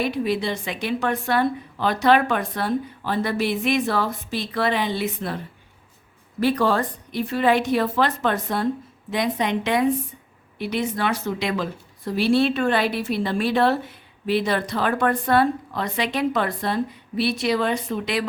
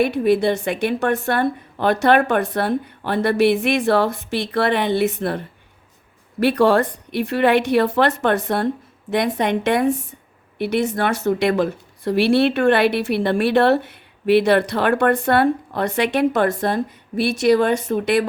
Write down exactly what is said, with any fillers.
whether second person or third person on the basis of speaker and listener. Because if you write here first person, then sentence it is not suitable. So we need to write if in the middle, whether third person or second person, whichever suitable